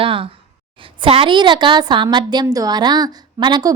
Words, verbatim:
శారీరక సామర్థ్యం ద్వారా మనకు